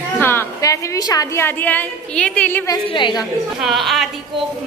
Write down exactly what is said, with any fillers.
हाँ वैसे भी शादी आदि है, ये तेरे लिए बेस्ट रहेगा। हाँ आदि को